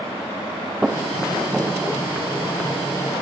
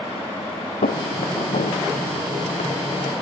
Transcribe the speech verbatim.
(no speech)